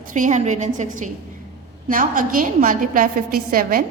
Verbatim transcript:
three hundred sixty. Now again multiply fifty-seven